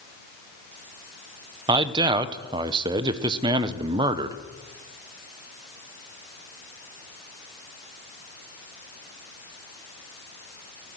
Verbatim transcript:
"I doubt," I said, "if this man has been murdered."